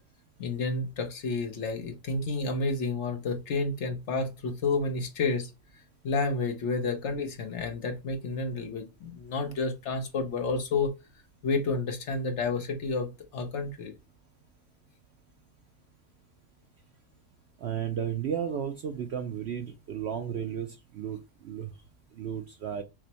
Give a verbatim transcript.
Indian taxi is like thinking amazing how the train can pass through so many states, language, weather, condition, and that make Indian Railway not just transport but also way to understand the diversity of the- our country. And uh, India has also become very long railways route- routes, right?